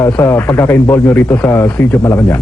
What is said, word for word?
sa pagkaka-involve nyo rito sa Siege of Malacanang?